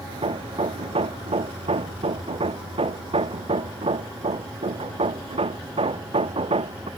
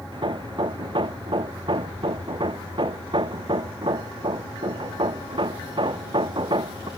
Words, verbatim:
(no speech)